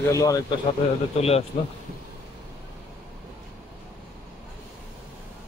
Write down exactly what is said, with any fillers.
গেল আরেকটা সাথে সাথে চলে আসলো।